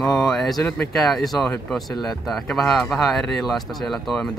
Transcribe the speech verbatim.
No ei se nyt mikään iso hyppy ole silleen, että ehkä vähän, vähän erilaista siellä toiminta.